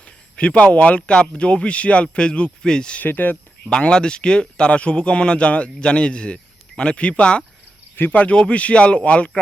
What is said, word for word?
FIFA world cup যে official Facebook page সেটা বাংলাদেশকে তারা শুভকামনা জানিয়েছে। মানে ফিফা ফিফার যে অফিসিয়াল ওয়ার্ল্ড কাপ